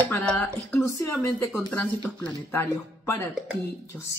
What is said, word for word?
preparada exclusivamente con tránsitos planetarios para ti. Yo